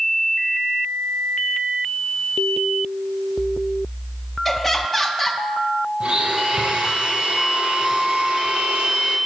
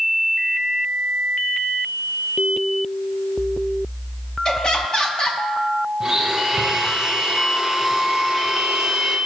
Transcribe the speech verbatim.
(no speech)